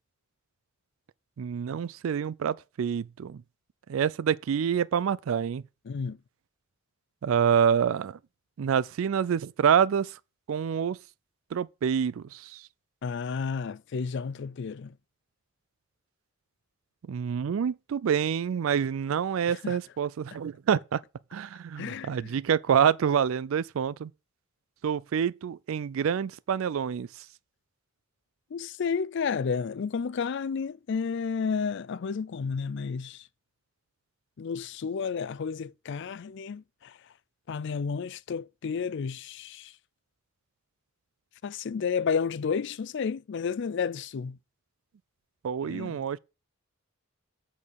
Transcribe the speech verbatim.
Não seria um prato feito. Essa daqui é pra matar, hein? Hum. Ah, nasci nas estradas com os tropeiros. Ah, feijão tropeiro. Muito bem, mas não é essa a resposta. A dica quatro, valendo dois pontos. Sou feito em grandes panelões. Não sei, cara. Não como carne, é... arroz eu como, né? Mas no sul, olha, arroz e carne, panelões, tropeiros. Faço ideia. Baião de dois? Não sei. Mas esse não é do sul. Foi um Hum. ótimo.